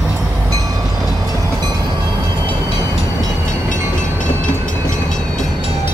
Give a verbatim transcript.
(no speech)